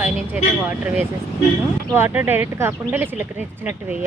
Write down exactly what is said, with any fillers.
పైనుంచి అయితే వాటర్ వేసేస్తున్నాను. వాటర్ డైరెక్ట్ కాకుండా ఇలా సిలకరించినట్టు వేయాలి.